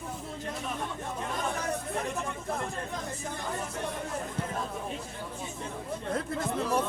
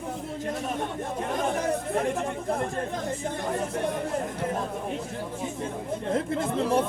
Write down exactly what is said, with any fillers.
Hepiniz mi mafya?